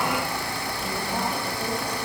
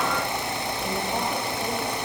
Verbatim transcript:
(no speech)